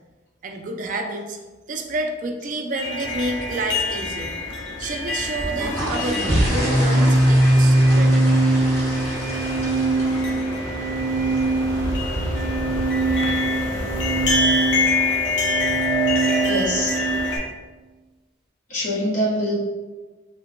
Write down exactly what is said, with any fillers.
And good habits, they spread quickly when they make life easier. Shall we show them our own learning experience? Yes, showing them will